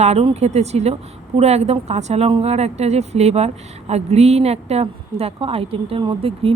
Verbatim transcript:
দারুণ খেতে ছিল, পুরো একদম কাঁচা লঙ্কার একটা যে ফ্লেভার আর গ্রিন একটা, দেখো আইটেমটার মধ্যে গ্রিন